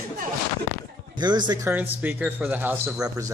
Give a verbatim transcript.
Who is the current Speaker for the House of Representatives?